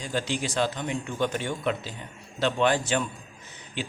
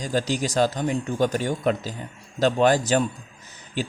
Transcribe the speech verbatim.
गति के साथ हम इन टू का प्रयोग करते हैं। द बॉय जंप, ये